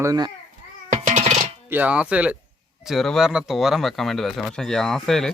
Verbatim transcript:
പിന്നെ ഗ്യാസയിൽ ചെറുപയറിൻ്റെ തോരൻ വെക്കാൻ വേണ്ടി വെച്ചാൽ പക്ഷേ ഗ്യാസയിൽ